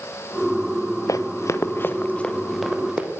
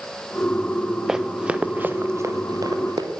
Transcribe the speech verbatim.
(no speech)